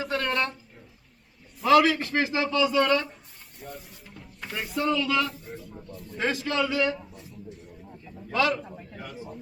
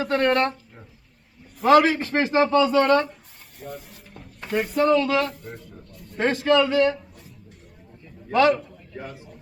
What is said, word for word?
Öğren. Var mı yetmiş beşten fazla öğren? seksen oldu. beş geldi. Var.